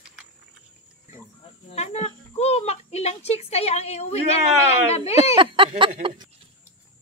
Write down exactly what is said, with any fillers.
Anak ko, ilang chicks kaya ang iuwi niya mamayang gabi?